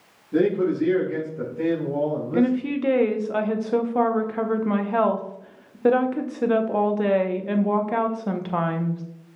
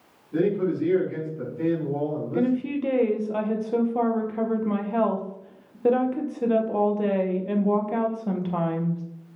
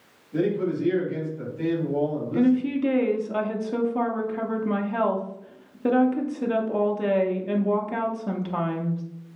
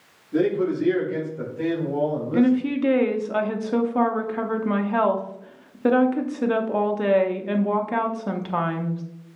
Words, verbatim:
Then he put his ear against the thin wall and listened. In a few days I had so far recovered my health that I could sit up all day and walk out sometimes.